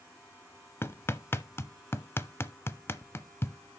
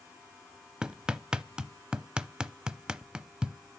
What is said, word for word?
(no speech)